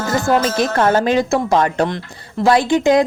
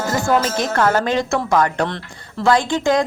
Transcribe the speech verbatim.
സുവാമിക്ക് കളമെഴുത്തും പാട്ടും. വൈകിട്ട്